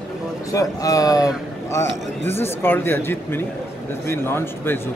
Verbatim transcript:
So uh, uh, this is called the Ajit Mini. It has been launched by Zoom.